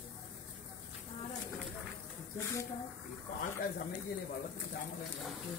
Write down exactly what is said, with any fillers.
ആൾക്കാർ സമ്മതിക്കില്ലേ വള്ളത്തിന് ക്ഷാമം